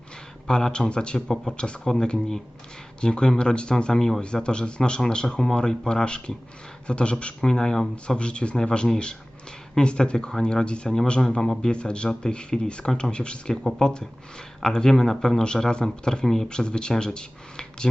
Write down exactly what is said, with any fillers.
palaczom za ciepło podczas chłodnych dni. Dziękujemy rodzicom za miłość, za to, że znoszą nasze humory i porażki, za to, że przypominają, co w życiu jest najważniejsze. Niestety, kochani rodzice, nie możemy Wam obiecać, że od tej chwili skończą się wszystkie kłopoty, ale wiemy na pewno, że razem potrafimy je przezwyciężyć.